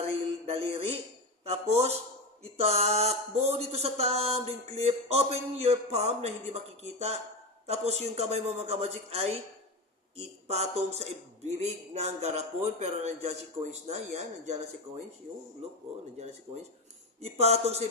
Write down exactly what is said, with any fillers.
daliri. Tapos, itakbo dito sa thumb, then clip. Open your palm na hindi makikita. Tapos, yung kamay mo mga ka-magic ay ipatong sa bibig ng garapon. Pero nandiyan si coins na. Yan, nandiyan na si coins. Yung look, oh, nandiyan na si coins. Ipatong sa